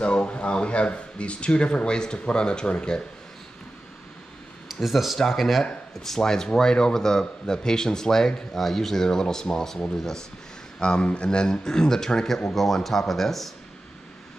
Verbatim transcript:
So uh, we have these two different ways to put on a tourniquet. This is a stockinette. It slides right over the, the patient's leg. Uh, usually they're a little small, so we'll do this. Um, and then the tourniquet will go on top of this.